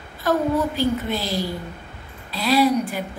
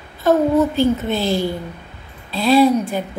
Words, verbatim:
a whooping crane, and a